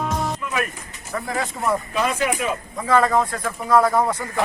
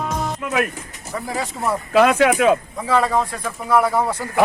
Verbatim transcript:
भाई, मैं नरेश कुमार। कहाँ से आते हो आप? पंगाड़ा गांव से सर, पंगाड़ा गांव वसंत।